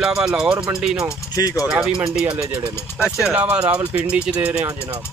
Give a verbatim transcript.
ਇਲਾਵਾ ਲਾਹੌਰ ਮੰਡੀ ਨੂੰ ਠੀਕ ਹੋ ਗਿਆ ਰਾਵੀ ਮੰਡੀ ਵਾਲੇ ਜਿਹੜੇ ਨੇ ਇਸ ਤੋਂ ਇਲਾਵਾ ਰਾਵਲਪਿੰਡੀ ਚ ਦੇ ਰਹੇ ਹਾਂ ਜਨਾਬ